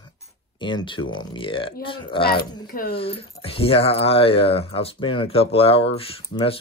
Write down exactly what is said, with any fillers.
into them yet. You haven't cracked uh, the code. Yeah, I, uh, I've spent a couple hours messing